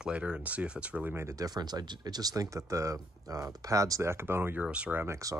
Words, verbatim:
later and see if it's really made a difference. I, I just think that the, uh, the pads, the Akebono Euro Ceramics,